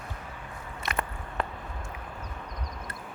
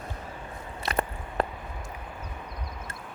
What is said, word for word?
(no speech)